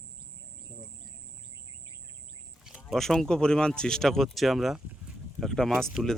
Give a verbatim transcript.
অসংখ্য পরিমাণ চেষ্টা করছি আমরা একটা মাছ তুলে